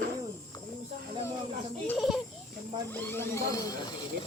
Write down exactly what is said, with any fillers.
Alam mo, isang bundle na